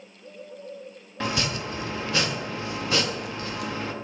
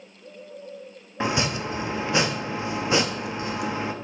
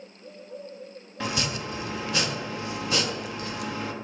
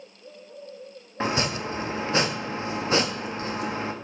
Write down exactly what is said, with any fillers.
(no speech)